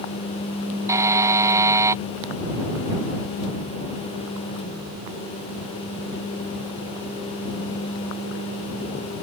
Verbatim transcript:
(no speech)